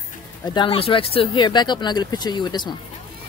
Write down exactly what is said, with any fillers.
Adonis Rex too. Here, back up and I'll get a picture of you with this one.